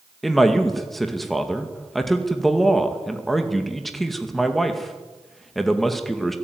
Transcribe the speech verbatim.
"In my youth," said his father, "I took to the law and argued each case with my wife, and the muscular